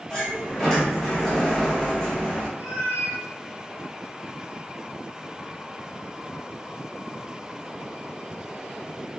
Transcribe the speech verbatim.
(no speech)